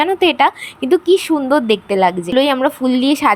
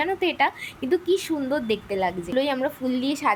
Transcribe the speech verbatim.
জানো তো এটা কিন্তু কি সুন্দর দেখতে লাগছে। আমরা ফুল দিয়ে